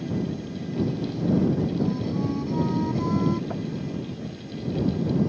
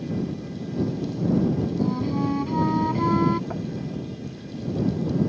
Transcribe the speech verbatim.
(no speech)